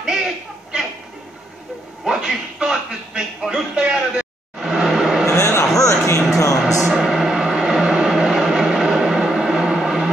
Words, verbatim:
What you start this big fight? You stay out of there. And then a hurricane comes.